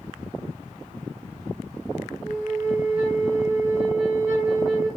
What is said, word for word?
(no speech)